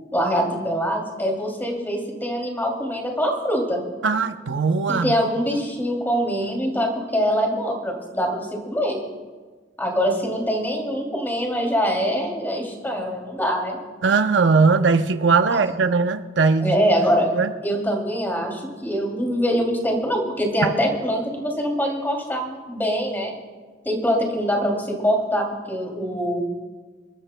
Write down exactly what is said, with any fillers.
Largados e pelados, é você ver se tem animal comendo aquela fruta. Ai, Se boa. tem algum bichinho comendo, então é porque ela é boa, pra, dá pra você comer. Agora, se não tem nenhum comendo, aí já é, já é estranho, não dá, né? Aham, daí fica o alerta, né? Daí É, agora, vigia. eu também acho que eu não viveria muito tempo, não, porque tem até planta que você não pode encostar bem, né? Tem planta que não dá pra você cortar, porque o,